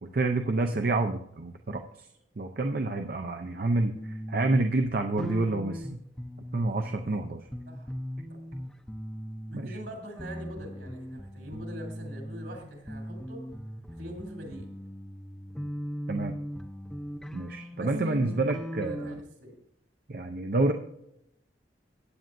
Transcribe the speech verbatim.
والفرقه دي كلها سريعه وبت- وبترقص. لو كمل هيبقى يعني عامل هيعمل الجيل بتاع جوارديولا وميسي ألفين وعشرة ألفين وحداشر. محتاجين ماشي. برضه احنا يعني بدل، يعني احنا محتاجين بدل مثلا الجون الواحد احنا هنحطه، محتاجين يكون في بديل. تمام. ماشي، طب انت بس بالنسبه لك بدل الحارس. يعني دوري